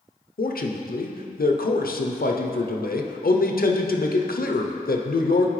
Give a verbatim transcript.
Fortunately, their course in fighting for DeLay only tended to make it clearer that New York